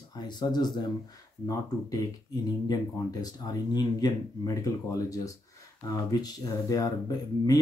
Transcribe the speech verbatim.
I suggest them not to take in Indian context or in Indian medical colleges, uh, which uh, they are may